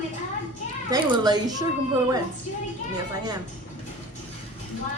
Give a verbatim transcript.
Dang, little lady, you sure can put it away. Yes, I am.